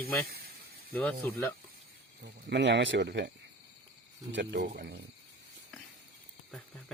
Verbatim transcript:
อีกไหมหรือว่าสุดแล้วมันยังไม่สุดเพื่อนจะโตกว่านี้